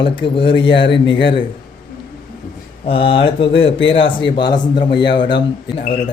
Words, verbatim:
அவளுக்கு வேறு யார் நிகர்? அடுத்தது பேராசிரியர் பாலசுந்தரம் ஐயாவிடம் அவருடைய